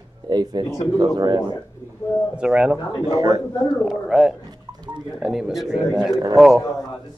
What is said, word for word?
A fifty goes around. It's a random? Sure. All right. I need my screen back. Oh.